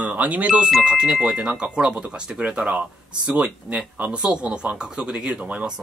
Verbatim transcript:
うん、アニメ同士の垣根越えてなんかコラボとかしてくれたら、すごいね、あの、双方のファン獲得できると思いますので。